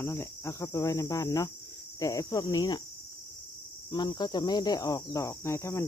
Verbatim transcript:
นั่นแหละเอาเข้าไปไว้ในบ้านเนาะแต่ไอ้พวกนี้น่ะมันก็จะไม่ได้ออกดอกไงถ้ามัน